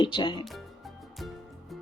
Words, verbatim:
है।